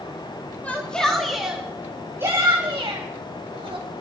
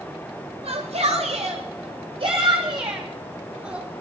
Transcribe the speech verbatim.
We'll kill you! Get out of here!